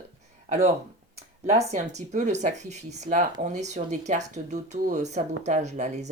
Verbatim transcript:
Alors, là, c'est un petit peu le sacrifice. Là, on est sur des cartes d'auto-sabotage, là, les